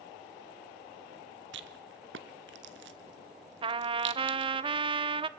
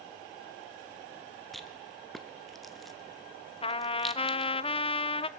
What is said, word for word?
(no speech)